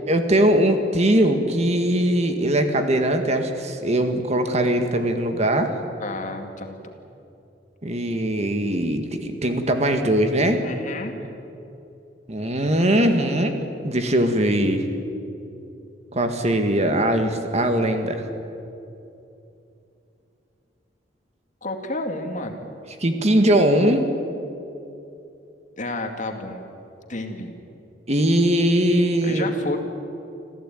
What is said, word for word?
Eu tenho um tio que ele é cadeirante, acho que eu colocaria ele também no lugar. Ah, tá, tá. E tem que tem que botar mais dois, né? Uhum. Uhum. Deixa eu ver. Qual seria a, a lenda? Qualquer um, mano. Acho que Kim Jong-un Ah, tá bom. Entendi. e. Já foi.